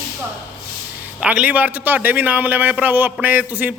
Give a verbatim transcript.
ਅਗਲੀ ਵਾਰ 'ਚ ਤੁਹਾਡੇ ਵੀ ਨਾਮ ਲਵਾਂਗੇ ਭਰਾਵੋ ਆਪਣੇ ਤੁਸੀਂ